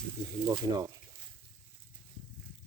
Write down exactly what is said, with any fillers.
เห็นบ่พี่น้อง